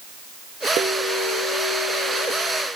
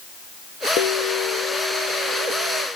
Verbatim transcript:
(no speech)